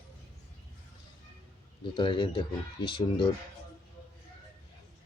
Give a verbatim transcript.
দোতলায় দেখুন কি সুন্দর